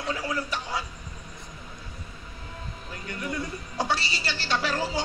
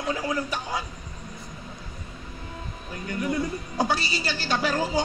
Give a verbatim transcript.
Unang-unang taon. Papakikinggan kita, pero huwag mo